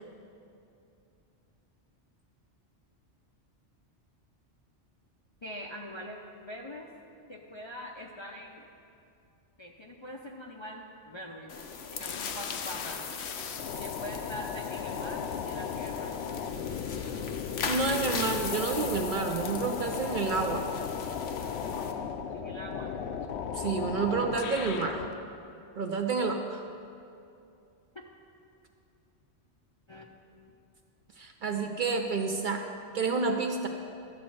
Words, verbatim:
Que animales verdes que pueda estar en... que tiene, puede ser un animal verde, que no tenga cuatro patas, que puede estar en el mar y en la tierra. No en el mar, yo no digo en el mar, me preguntaste en el agua. ¿En el agua? Sí, bueno, me preguntaste en el mar, preguntaste en el agua. Así que pensar, ¿quieres una pista?